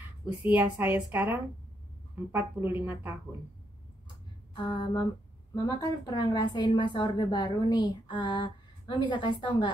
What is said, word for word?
Usia saya sekarang empat puluh lima tahun. Uh, mam Mama kan pernah ngerasain masa Orde Baru nih. Uh, Mama bisa kasih tau nggak